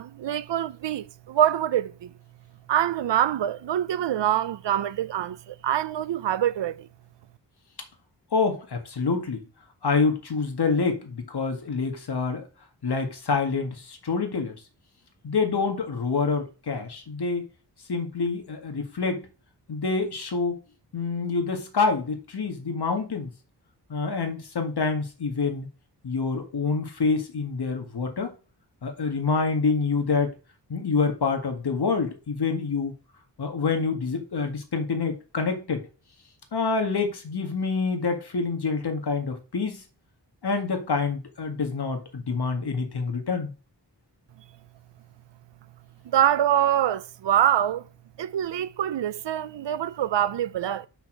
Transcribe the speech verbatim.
lake or beach, what would it be? And remember, don't give a long, dramatic answer. I know you have it ready. Oh, absolutely. I would choose the lake because lakes are like silent storytellers. They don't roar or cash, they simply uh, reflect. They show mm, you the sky, the trees, the mountains, uh, and sometimes even your own face in their water, uh, reminding you that mm, you are part of the world, even you uh, when you dis- uh, discontinent connected. Uh, lakes give me that feeling gentle kind of peace, and the kind uh, does not demand anything return. That was wow. If Lake could listen, they would probably blush.